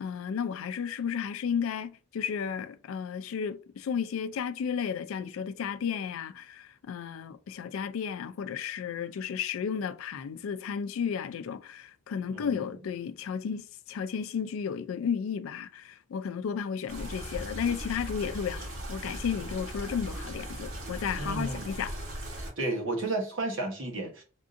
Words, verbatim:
呃，那我还是是不是还是应该就是呃是送一些家居类的，像你说的家电呀，呃小家电，或者是就是实用的盘子、餐具啊这种，可能更有嗯。对乔迁乔迁新居有一个寓意吧。我可能多半会选择这些的，但是其他主意也特别好，我感谢你给我出了这么多好点子，我再好好想一嗯，想。对，我就在突然想起一点，